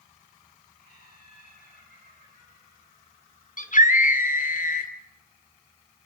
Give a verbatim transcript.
(no speech)